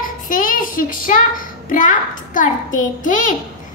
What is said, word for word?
से शिक्षा प्राप्त करते थे।